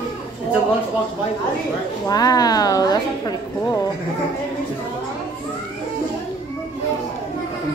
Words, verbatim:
It's a lunchbox whiteboard, right? Wow, that's pretty cool.